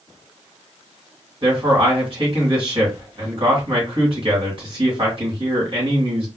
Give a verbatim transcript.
Therefore I have taken this ship, and got my crew together to see if I can hear any news